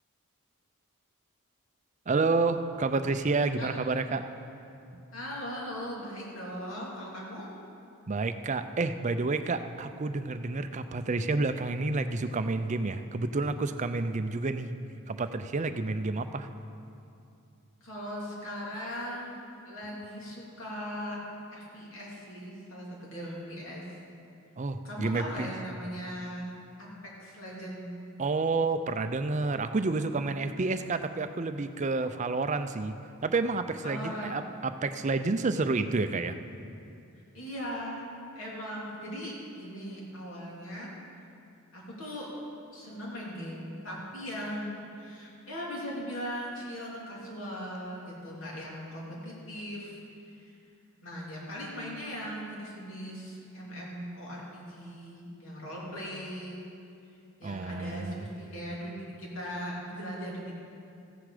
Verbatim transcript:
Halo, Kak Patricia, gimana kabarnya Kak? Halo, halo, baik dong. Kalau kamu? Baik Kak. Eh, by the way Kak, aku denger-dengar Kak Patricia belakang ini lagi suka main game ya. Kebetulan aku suka main game juga nih. Kak Patricia lagi main game apa? Kalau sekarang lagi suka F P S sih, salah satu game F P S. Oh, Kamu game tahu nggak ya F P S. namanya Apex Legend? Oh, pernah denger. Aku juga suka main F P S Kak, tapi aku lebih ke Valorant sih. Tapi emang Apex Legends, Valorant. Apex Legends seseru itu ya Kak ya? Iya, emang. Jadi gini awalnya, aku tuh seneng main game, tapi yang ya bisa dibilang chill, casual gitu, nggak yang kompetitif. Nah, ya paling mainnya yang jenis-jenis MMORPG, yang role play, yang ada Oh, seperti kayak dunia kita jelajah dunia.